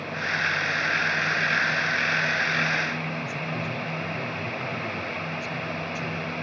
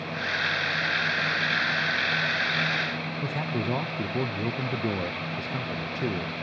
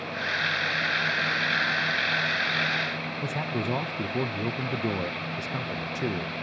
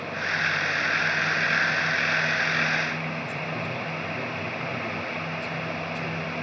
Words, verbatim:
His hat was off before he opened the door. His hat, too.